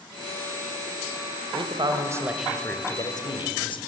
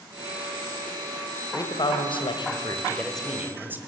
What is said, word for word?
I need to follow him to select password to get a scene and